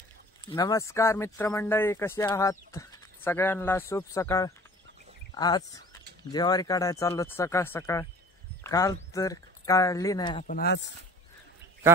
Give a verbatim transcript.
नमस्कार मित्रमंडळी, कसे आहात? सगळ्यांना शुभ सकाळ। आज ज्वारी काढायला चाललो सकाळ सकाळ। काल तर काढली नाही आपण, आज